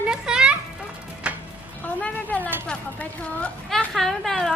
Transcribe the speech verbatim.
นะคะโอ้แม่ไม่เป็นไรปล่อยเขาไปเถอะนะคะไม่เป็นไร